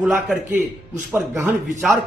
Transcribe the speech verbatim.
बुला करके उस पर गहन विचार